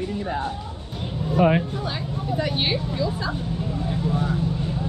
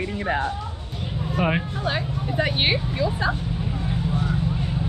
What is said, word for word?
Reading it out. Hi. Hello. Is that you? Your stuff?